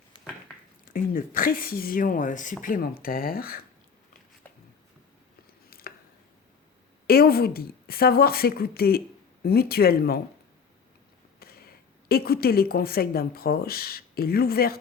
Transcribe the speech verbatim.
une précision supplémentaire. Et on vous dit, savoir s'écouter mutuellement, écouter les conseils d'un proche et l'ouverture